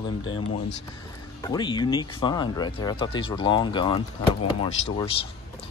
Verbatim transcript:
Them damn ones. What a unique find right there. I thought these were long gone out of Walmart stores.